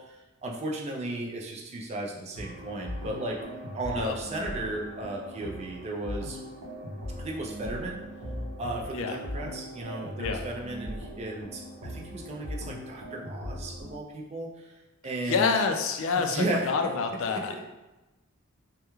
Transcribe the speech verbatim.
unfortunately, it's just two sides of the same coin. But like on a senator uh, P O V, there was, I think it was Fetterman uh, for the yeah. Democrats. You know, there yeah. was Fetterman, and, and I think he was going against like Doctor Oz of all people. And yes, yes, I yeah. forgot about that.